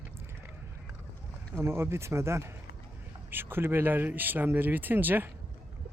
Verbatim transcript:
Ama o bitmeden şu kulübeler işlemleri bitince